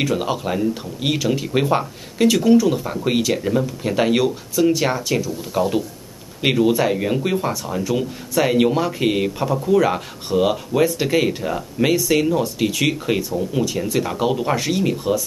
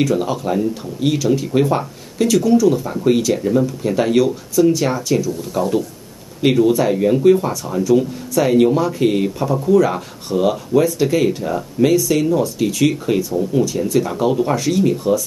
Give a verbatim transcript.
批准了奥克兰统一整体规划。根据公众的反馈意见，人们普遍担忧增加建筑物的高度。例如，在原规划草案中，在 Newmarket、Papakura 和 Westgate、Massey North 地区可以从目前最大高度二十一米和